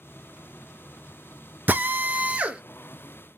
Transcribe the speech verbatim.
(no speech)